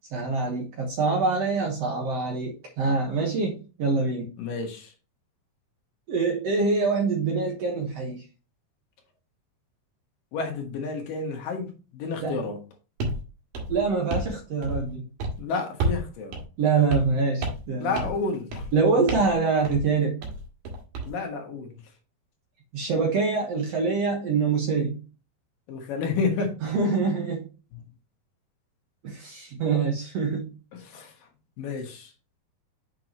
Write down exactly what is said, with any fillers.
سهل عليك، كانت صعبة عليا صعبة عليك. ها ماشي يلا بينا. ماشي. ايه إيه هي وحدة بناء الكائن الحي؟ وحدة بناء الكائن الحي، ادينا لا اختيارات. لا ما فيهاش اختيارات دي. لا فيها اختيارات. لا لا ما فيهاش اختيارات. لا قول. لو قلت هتتهرق. لا لا قول. الشبكية، الخلية، الناموسية. الخلية. ماشي. ماشي.